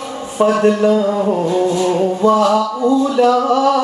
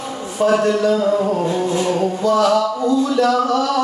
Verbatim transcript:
फदला व उला